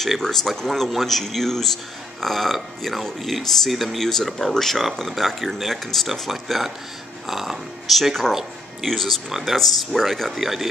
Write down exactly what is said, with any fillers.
shavers, like one of the ones you use, uh, you know, you see them use at a barbershop on the back of your neck and stuff like that. Um, Shea Carl uses one. That's where I got the idea.